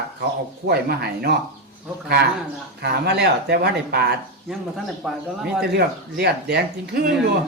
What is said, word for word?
เขาเอากล้วยมาให้เนาะขาขามาแล้วแต่ว่าในปาดยังมาท่านในปาดก็แล้วมีแต่เลือดเลือดแดงจริงคืออยู่